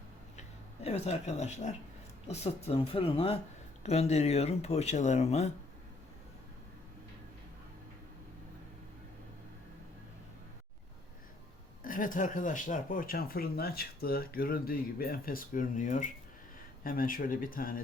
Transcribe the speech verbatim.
Evet arkadaşlar, ısıttığım fırına gönderiyorum poğaçalarımı. Evet arkadaşlar, poğaçam fırından çıktı. Görüldüğü gibi enfes görünüyor. Hemen şöyle bir tane